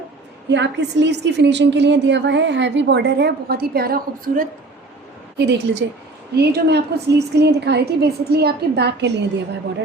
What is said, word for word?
ये आपकी स्लीव्स की फिनिशिंग के लिए दिया हुआ है, हैवी बॉर्डर है, बहुत ही प्यारा खूबसूरत। ये देख लीजिए, ये जो मैं आपको स्लीव्स के लिए दिखा रही थी बेसिकली आपके बैक के लिए दिया हुआ है बॉर्डर।